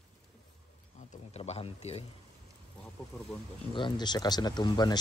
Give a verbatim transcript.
Ato mong trabahante oy. Wapo por bonto. Ganda siya kaso natumba na